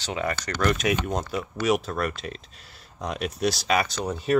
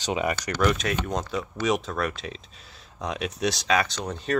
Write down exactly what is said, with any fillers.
axle to actually rotate, you want the wheel to rotate. Uh, if this axle in here